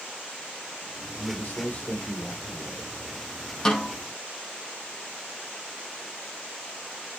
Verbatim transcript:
It was so stinky walking away.